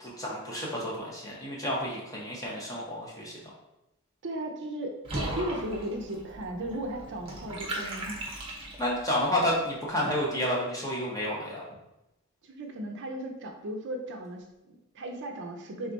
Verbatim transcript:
不咱不适合做短线，因为这样会很影响你的生活和学习的。对啊，就是因为我一直看，就如果它涨的话，我就看。那涨的话，它你不看它又跌了，你收益又没有了呀。就是可能它就是涨，比如说涨了，它一下涨了十个点。